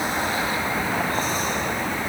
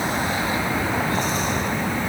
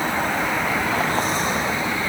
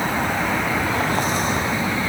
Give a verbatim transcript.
(no speech)